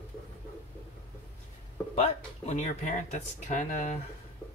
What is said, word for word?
But when you're a parent, that's kind of